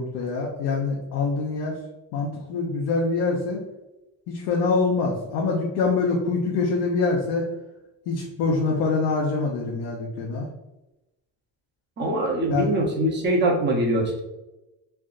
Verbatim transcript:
burada ya. Yani aldığın yer mantıklı, güzel bir yerse hiç fena olmaz. Ama dükkan böyle kuytu köşede bir yerse hiç boşuna paranı harcama derim ya dükkana. Ama e, Yani bilmiyorum, şimdi şey de aklıma geliyor açıkçası.